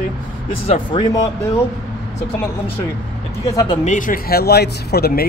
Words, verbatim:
This is our Fremont build. So come on, let me show you. If you guys have the Matrix headlights for the Matrix